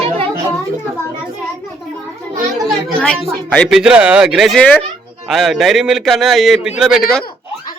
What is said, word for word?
అవి ఫ్రిడ్జ్ లో Gracie dairy milk అని అవి ఫ్రిడ్జ్ లో పెట్టుకో.